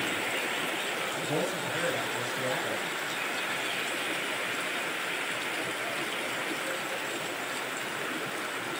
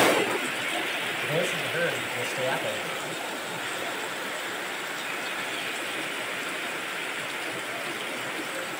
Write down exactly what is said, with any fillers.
voice is heard will stay active.